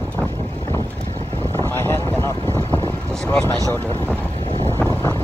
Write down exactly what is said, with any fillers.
My hand cannot just cross my shoulder.